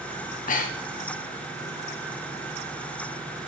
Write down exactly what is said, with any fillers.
(no speech)